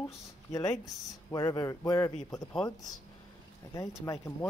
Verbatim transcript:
your legs, wherever wherever you put the pods, okay, to make them work.